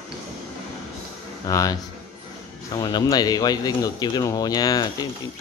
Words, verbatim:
Rồi xong rồi nấm này thì quay đi ngược chiều kim đồng hồ nha, chứ